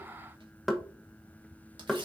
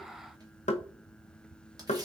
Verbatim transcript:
(no speech)